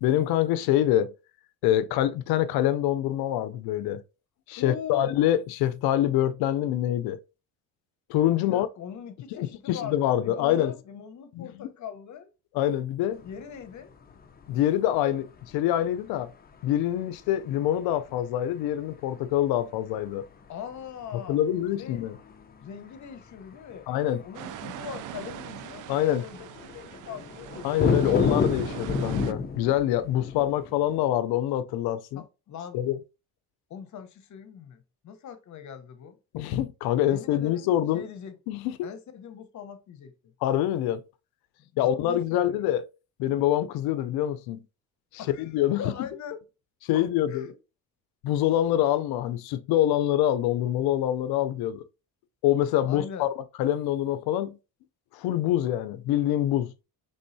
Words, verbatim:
Benim kanka şeydi. E, kal- bir tane kalem dondurma vardı böyle. Oo, Şeftali, şeftali böğürtlenli mi neydi? Turuncu bir mor. dakika onun iki İki, iki çeşidi çeşidi vardı. vardı. Aynen. Limonlu, limonlu portakallı. Aynen. Bir de Diğeri neydi? diğeri de aynı. İçeriği aynıydı da birinin işte limonu daha fazlaydı. Diğerinin portakalı daha fazlaydı. Aa, Hatırladın mı şey şimdi? rengi değişiyordu değil mi? Aynen. Onun bir tuzu var. Kalem değişiyor. Aynen. Böğürtlenince rengi farklı. Aynen öyle. Onlar değişiyordu kanka. Güzeldi ya. Buz parmak falan da vardı. Onu da hatırlarsın. Ha, lan Evet. oğlum sana bir şey söyleyeyim mi? Nasıl aklına geldi bu? Kanka en Yemin sevdiğimi ederim şey sordun. diyecek. En sevdiğim buz parmak diyecektim. Harbi mi diyorsun? Ya onlar Ciddi güzeldi söylüyorum. de benim babam kızıyordu biliyor musun? Şey diyordu. Aynen. Şey diyordu. Buz olanları alma. Hani sütlü olanları al. Dondurmalı olanları al diyordu. O mesela buz Aynen. parmak, kalem dondurma falan full buz yani. Bildiğin buz.